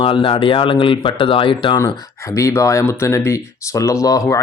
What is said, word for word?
അടയാളങ്ങളിൽ പെട്ടതായിട്ടാണ് ഹബീബായ മുത്തുനബി സ്വല്ലല്ലാഹു